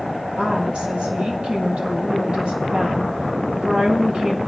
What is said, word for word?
And, says he, King O'Donnell and his men, Brown came